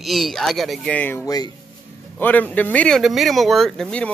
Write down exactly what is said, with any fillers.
eat. I gotta gain weight. Or the, the medium, the medium will work. The medium